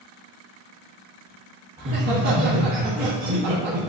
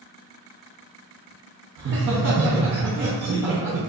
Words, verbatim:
(no speech)